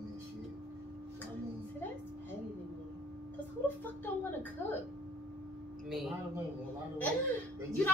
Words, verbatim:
and shit. So, I mean, see, that's petty to me. Cause who the fuck don't want to cook? Me. A lot of women, a lot of women, they just, you know